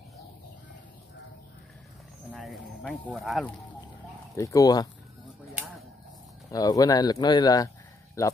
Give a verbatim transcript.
Bữa nay bán cua đã luôn. Chỉ cua hả? Ờ, bữa nay lực nói là